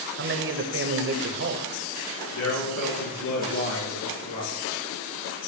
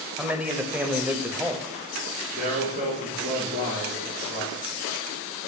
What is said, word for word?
How many in the family lived at home? Darryl Felton, Bud Wild.